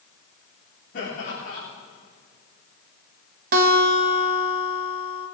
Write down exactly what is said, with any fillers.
(no speech)